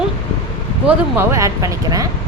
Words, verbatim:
கோதுமை மாவு ஆட் பண்ணிக்கிறேன்.